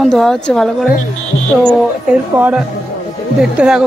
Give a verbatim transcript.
ধোয়া হচ্ছে ভালো করে। তো এরপর দেখতে থাকো।